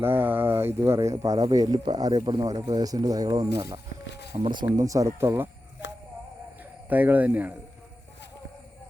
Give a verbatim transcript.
പല ഇത് പറയ പല പേരിൽ അറിയപ്പെടുന്ന ഓരോ പേഴ്സിൻ്റെ തൈകളൊന്നുമല്ല, നമ്മുടെ സ്വന്തം സ്ഥലത്തുള്ള തൈകൾ തന്നെയാണിത്.